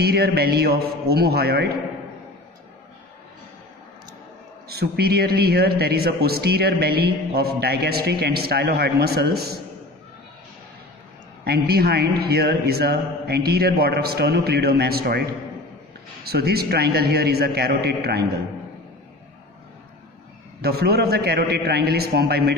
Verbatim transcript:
Superior belly of omohyoid. Superiorly here there is a posterior belly of digastric and stylohyoid muscles, and behind here is a anterior border of sternocleidomastoid. So this triangle here is a carotid triangle. The floor of the carotid triangle is formed by middle